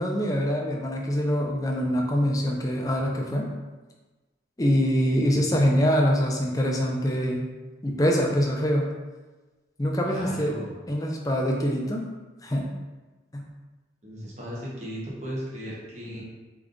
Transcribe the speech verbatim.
No es mío, era de mi hermana que se lo ganó en una convención que, a la que fue. Y, y sí está genial, o sea, está interesante y pesa, pesa feo. ¿Nunca pensaste en las espadas de Kirito? Las espadas de Kirito, puedes creer que